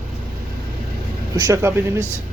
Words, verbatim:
Duşakabinimiz